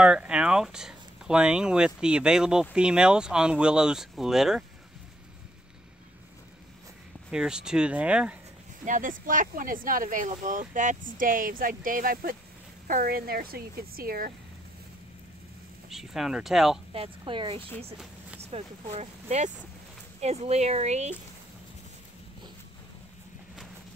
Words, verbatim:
are out playing with the available females on Willow's litter. Here's two there. Now this black one is not available. That's Dave's. I, Dave, I put her in there so you could see her. She found her tail. That's Clary. She's spoken for. This is Leary.